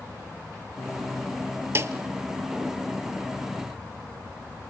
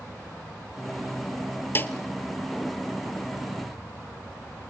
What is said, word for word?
(no speech)